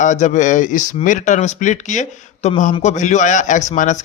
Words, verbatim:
जब इस mid term split किए तो हमको वैल्यू आया एक्स माइनस